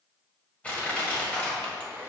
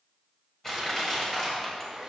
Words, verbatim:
(no speech)